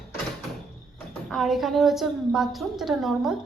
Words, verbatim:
আর এখানে রয়েছে বাথরুম, যেটা নর্মাল।